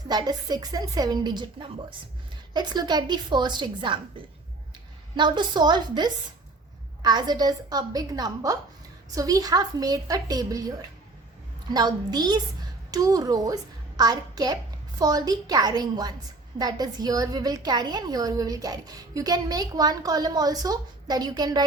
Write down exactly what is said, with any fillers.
that is six and seven digit numbers. Let's look at the first example. Now to solve this, as it is a big number, so we have made a table here. Now these two rows are kept for the carrying ones. That is, here we will carry and here we will carry. You can make one column also that you can write